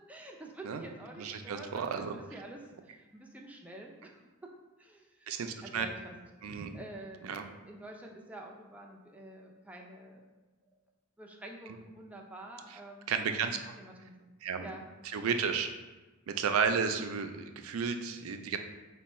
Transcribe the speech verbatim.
Das wüsste ich Ne? jetzt auch Das nicht, stelle ich mir das ne? vor, Das also ist hier alles 'n bisschen schnell. Bisschen zu Also, schnell. nicht fast. Mhm. Ja. Ähm, in Deutschland ist ja Autobahn, äh, keine Mhm. Beschränkung wunderbar, ähm, Keine Begrenzung. Ja, Ja. theoretisch. Mittlerweile ist so gefühlt, äh, die